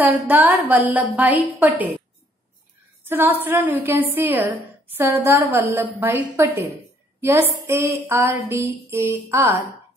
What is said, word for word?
Sardar Vallabhbhai Patel. So now student, you can see here Sardar Vallabhbhai Patel. S A R D A R